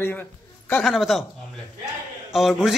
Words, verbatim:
क्या खाना बताओ? और भुर्जी